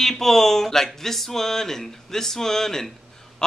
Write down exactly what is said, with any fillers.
people like this one and this one and